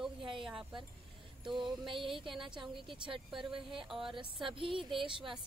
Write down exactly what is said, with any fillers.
लोग हैं यहाँ पर। तो मैं यही कहना चाहूँगी कि छठ पर्व है और सभी देशवासी